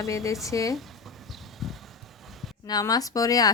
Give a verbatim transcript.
বেঁধেছে। নামাজ পড়ে